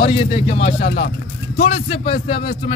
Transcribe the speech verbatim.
और ये देखिए माशाल्लाह थोड़े से पैसे इन्वेस्टमेंट